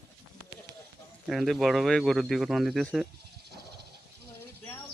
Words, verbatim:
এখান থেকে বড় ভাই গরুর দিকে রওনা দিতেছে।